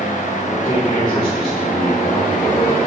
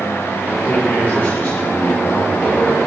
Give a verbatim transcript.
Take an interest in me.